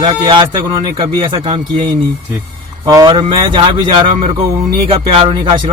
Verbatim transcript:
कि आज तक उन्होंने कभी ऐसा काम किया ही नहीं। ठीक। और मैं जहाँ भी जा रहा हूँ मेरे को उन्हीं का प्यार, उन्हीं का आशीर्वाद